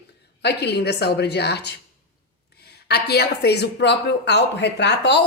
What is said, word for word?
Olha que linda essa obra de arte. Aqui ela fez o próprio autorretrato. Ó,